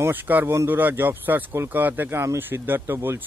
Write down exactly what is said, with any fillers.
नमस्कार बंधुरा जब सार्च कलकाता থেকে আমি সিদ্ধার্থ বলছি।